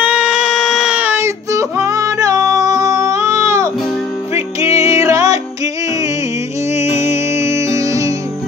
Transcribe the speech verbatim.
Itu pikir lagi.